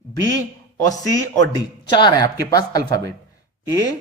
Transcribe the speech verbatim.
B और सी और D, चार है आपके पास अल्फाबेट, ए